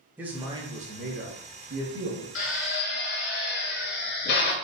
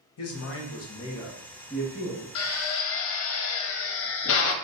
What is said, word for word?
His mind was made up. He appealed.